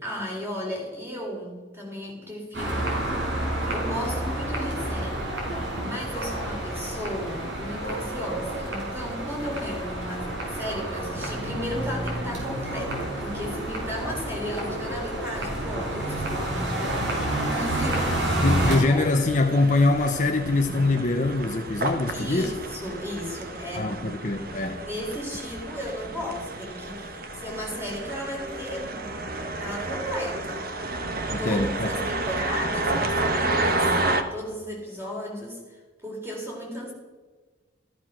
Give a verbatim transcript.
Ai, olha, eu também prefiro eu gosto muito de série, mas eu sou uma pessoa muito ansiosa. Então, quando eu pego uma série pra assistir, primeiro que ela tem que estar completa, porque se me dá uma série e ela fica na metade, pronto, eu desisto. Do gênero assim, acompanhar uma série que eles estão liberando os episódios, tu diz? Isso, isso, é. Ah, pode crer, é. Desse tipo eu não gosto, tem que ser uma série que ela vai ter, ela completa. Entendo. Todos os episódios, porque eu sou muito ansiosa.